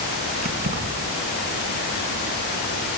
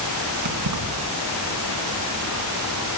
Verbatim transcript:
(no speech)